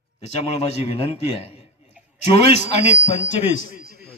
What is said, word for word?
त्याच्यामुळे माझी विनंती आहे चोवीस आणि पंचवीस